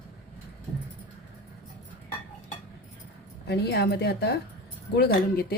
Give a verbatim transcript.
आणि यामध्ये आता गूळ घालून घेते.